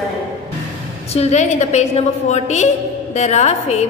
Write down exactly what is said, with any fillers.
Children, in the page number forty, there are favorite